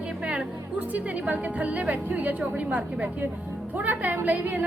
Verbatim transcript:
ਕਿ ਭੈਣ ਕੁਰਸੀ ਤੇ ਨਹੀਂ ਬਲਕਿ ਥੱਲੇ ਬੈਠੀ ਹੋਈ ਹੈ, ਚੌਕੜੀ ਮਾਰ ਕੇ ਬੈਠੀ ਹੈ। ਥੋੜਾ ਟਾਈਮ ਲਈ ਵੀ